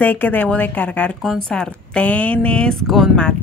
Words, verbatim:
sé que debo de cargar con sartenes, con